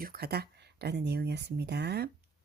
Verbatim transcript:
부족하다라는 내용이었습니다.